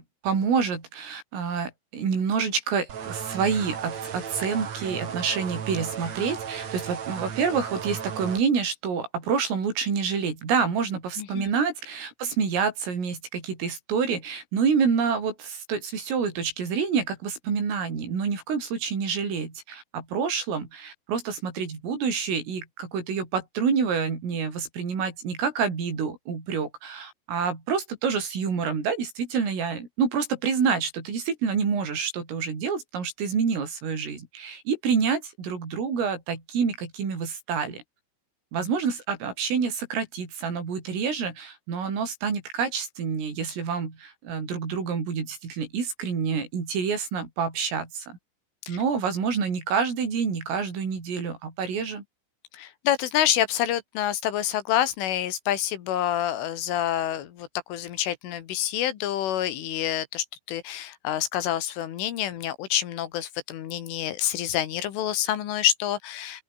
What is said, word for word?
поможет, а, немножечко свои оц оценки и отношения пересмотреть. То есть, во во-первых, вот есть такое мнение, что о прошлом лучше не жалеть. Да, можно Мгм. повспоминать, посмеяться вместе, какие-то истории, но именно вот с той с веселой точки зрения, как воспоминаний, но ни в коем случае не жалеть о прошлом, просто смотреть в будущее и какое-то ее подтрунивание воспринимать не как обиду, упрек, а просто тоже с юмором. Да, действительно, я ну, просто признать, что ты действительно не можешь что-то уже делать, потому что ты изменила свою жизнь, и принять друг друга такими, какими вы стали. Возможно, с об общение сократится, оно будет реже, но оно станет качественнее, если вам, э, друг другом будет действительно искренне интересно пообщаться. Но, возможно, не каждый день, не каждую неделю, а пореже. Да, ты знаешь, я абсолютно с тобой согласна, и спасибо, э, за вот такую замечательную беседу, и то, что ты, а, сказала свое мнение. У меня очень много в этом мнении срезонировало со мной, что